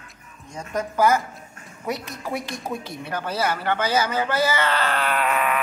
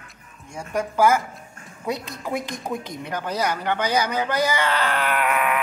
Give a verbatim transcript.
Lihat Pak, quickie, quickie, quickie. Mira para allá, mira para allá, mira para allá.